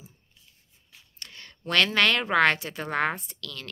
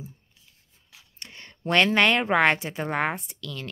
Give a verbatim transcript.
When they arrived at the last inn,